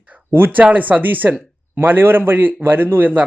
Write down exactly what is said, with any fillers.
ഊച്ചാളി സതീശൻ മലയോരം വഴി വരുന്നു എന്ന്